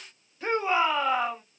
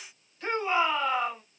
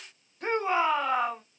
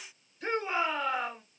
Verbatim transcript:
to, uh,